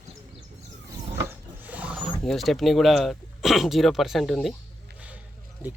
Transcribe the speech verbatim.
Stepney కూడా zero percent ఉంది.